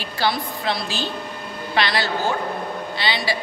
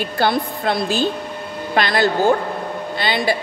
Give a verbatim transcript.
It comes from the panel board and